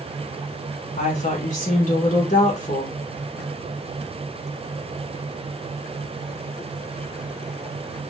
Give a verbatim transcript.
I thought you seemed a little doubtful.